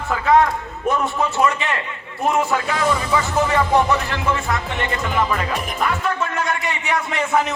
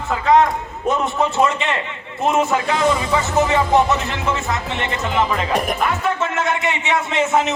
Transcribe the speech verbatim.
सरकार और उसको छोड़ के पूर्व सरकार और विपक्ष को भी, आपको ऑपोजिशन को भी साथ में लेके चलना पड़ेगा। आज तक बड़नगर के इतिहास में ऐसा नहीं